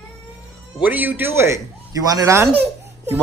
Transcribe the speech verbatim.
What are you doing? You want it on?